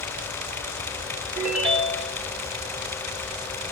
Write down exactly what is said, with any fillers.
(no speech)